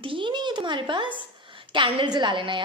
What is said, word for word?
दी नहीं है तुम्हारे पास? कैंडल जला लेना यार।